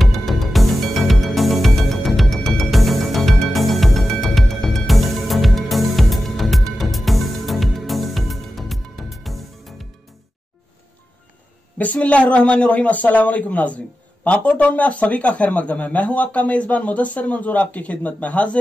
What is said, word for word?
बिस्मिल्लाहिर्रहमानिर्रहीम। अस्सलाम वालेकुम नाज़रीन, पापोटोन में आप सभी का खैर मकदम है। मैं हूं आपका मेजबान मुदस्सिर मंजूर आपकी खिदमत में हाजिर